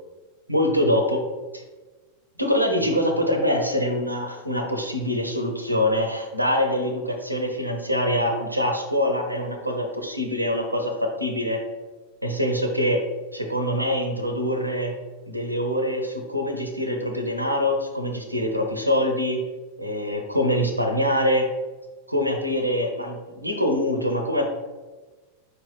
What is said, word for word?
molto dopo. Tu cosa dici? Cosa potrebbe essere una, una possibile soluzione? Dare dell'educazione finanziaria già a scuola è una cosa possibile, è una cosa fattibile? Nel senso che, secondo me, introdurre delle ore su come gestire il proprio denaro, su come gestire i propri soldi, eh, come risparmiare, come aprire, ma dico un mutuo, ma come